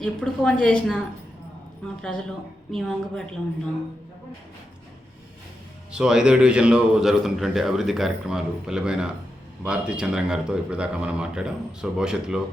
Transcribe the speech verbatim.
ఎప్పుడు ఫోన్ చేసినా మా ప్రజలు మేము అందుబాటులో ఉంటాం. సో ఐదవ డివిజన్లో జరుగుతున్నటువంటి అభివృద్ధి కార్యక్రమాలు పల్లెపైన భారతీ చంద్రం గారితో ఇప్పటిదాకా మనం మాట్లాడాం. సో భవిష్యత్తులో